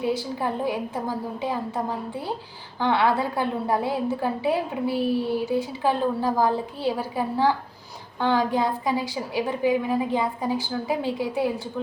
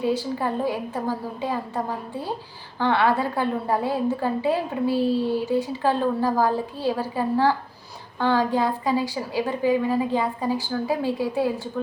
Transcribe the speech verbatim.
Ration కార్డులో ఎంతమంది ఉంటే అంతమంది ఆధార్ కార్డులు ఉండాలి. ఎందుకంటే ఇప్పుడు మీ రేషన్ కార్డులో ఉన్న వాళ్ళకి ఎవరికన్నా గ్యాస్ కనెక్షన్ ఎవరి పేరు మీద గ్యాస్ కనెక్షన్ ఉంటే మీకైతే ఎలిజిబుల్